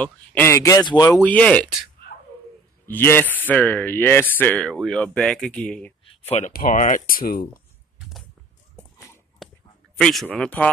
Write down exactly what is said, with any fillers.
And guess where we at? Yes, sir. Yes, sir. We are back again for the part two. Featuring the part